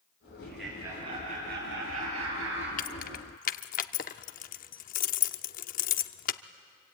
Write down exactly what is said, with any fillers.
(no speech)